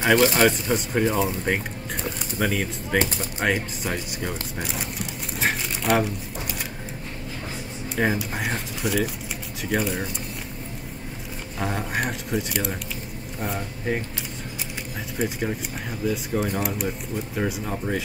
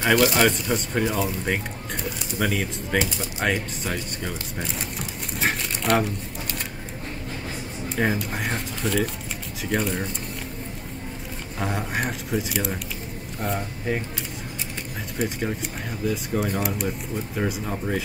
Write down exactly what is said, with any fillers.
I, w I was supposed to put it all in the bank, the money into the bank, but I decided to go and spend it. Um, and I have to put it together. Uh, I have to put it together. Uh, hey, I have to put it together because I have this going on with, with there's an operation.